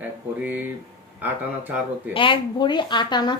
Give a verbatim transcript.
এক ভরি আট আনা চার রতি এক ভরি আট আনা